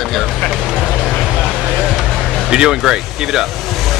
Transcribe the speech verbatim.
here. You're doing great. Keep it up.